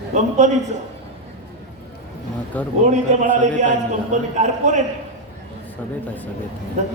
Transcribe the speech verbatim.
कंपनीचं कोणी ते म्हणाले की आज कंपनी कॉर्पोरेट सभेत आहे सभेत